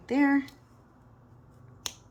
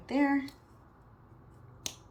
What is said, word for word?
there.